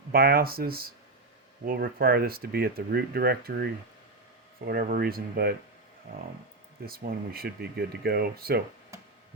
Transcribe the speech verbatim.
BIOSes will require this to be at the root directory for whatever reason, but um, this one we should be good to go. So